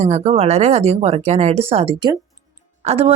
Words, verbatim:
നിങ്ങൾക്ക് വളരെയധികം കുറയ്ക്കാനായിട്ട് സാധിക്കും. അതുപോലെ